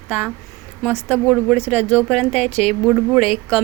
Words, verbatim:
आता मस्त बुडबुडे सुद्धा जोपर्यंत याचे बुडबुडे कमी